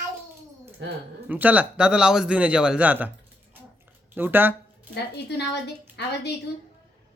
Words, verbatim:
चला दादाला आवाज देऊन जेवायला जा आता. उठा इथून आवाज दे, आवाज दे इथून.